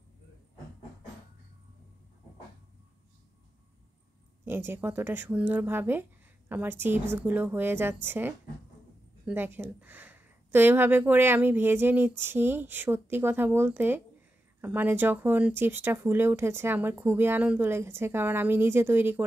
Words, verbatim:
এই যে কতটা সুন্দরভাবে আমার চিপসগুলো হয়ে যাচ্ছে দেখেন। তো এভাবে করে আমি ভেজে নিচ্ছি। সত্যি কথা বলতে মানে যখন চিপসটা ফুলে উঠেছে আমার খুবই আনন্দ লেগেছে, কারণ আমি নিজে তৈরি করে